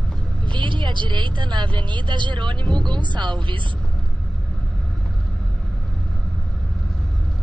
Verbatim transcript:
Vire à direita na Avenida Jerônimo Gonçalves.